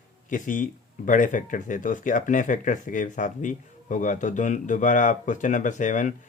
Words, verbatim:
किसी बड़े फैक्टर से, तो उसके अपने फैक्टर्स के साथ भी होगा। तो दोबारा आप क्वेश्चन नंबर सेवन